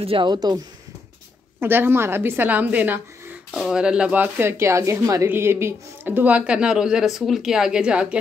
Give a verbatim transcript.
जाओ तो उधर हमारा भी सलाम देना और अल्लाह पाक के आगे हमारे लिए भी दुआ करना, रोज़े रसूल के आगे जाके